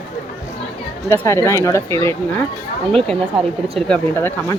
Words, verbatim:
இந்த சாரீ தான் என்னோடய ஃபேவரேட்டுங்க. உங்களுக்கு எந்த சாரீ பிடிச்சிருக்கு அப்படின்றத கமெண்ட்